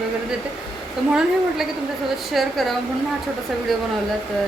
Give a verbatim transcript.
वगैरे देते. तर म्हणून हे म्हटलं की तुमच्यासोबत शेअर करावं म्हणून हा छोटासा व्हिडिओ बनवला. तर